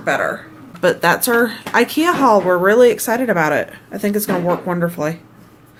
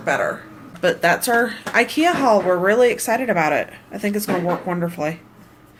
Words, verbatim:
better. But that's our IKEA haul. We're really excited about it. I think it's going to work wonderfully.